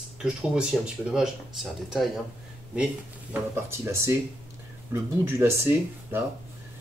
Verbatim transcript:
que je trouve aussi un petit peu dommage, c'est un détail, hein, mais dans la partie lacet, le bout du lacet, là,